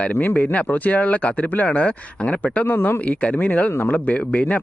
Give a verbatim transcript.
കരിമീൻ ബെയിറ്റിനെ അപ്രോച്ച് ചെയ്യാനുള്ള കാത്തിരിപ്പിലാണ്. അങ്ങനെ പെട്ടെന്നൊന്നും ഈ കരിമീനുകൾ നമ്മൾ ബെയിറ്റിനെ